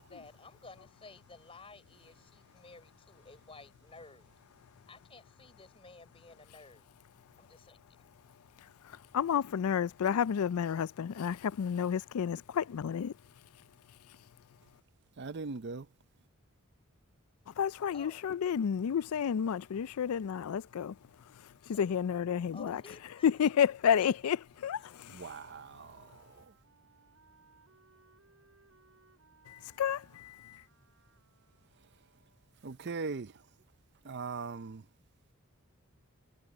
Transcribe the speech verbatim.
that I'm gonna say the lie is she's married to a white nerd. I can't see this man being a nerd. I'm just saying. I'm all for nerds, but I happen to have met her husband, and I happen to know his skin is quite melanated. I didn't go. Oh, that's right. You oh. sure didn't. You were saying much, but you sure did not. Let's go. She said he a nerd and he oh, black. Yeah, Betty. Wow. Scott. Okay. Um,